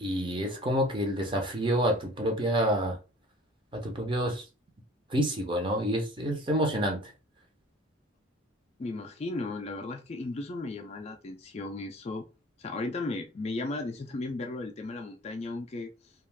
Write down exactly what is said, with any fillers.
y es como que el desafío a tu propia, a tu propio s- físico, ¿no? Y es, es emocionante. Me imagino, la verdad es que incluso me llama la atención eso. O sea, ahorita me, me llama la atención también verlo del tema de la montaña, aunque